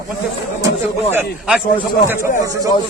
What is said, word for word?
পঞ্চাশ পঞ্চাশ পঞ্চাশ আর ষোলোশো পঞ্চাশ সতেরোশো